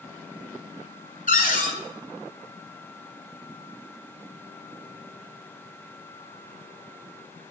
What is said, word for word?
(no speech)